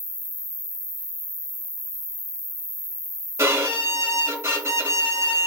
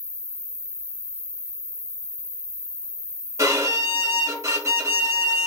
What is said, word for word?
(no speech)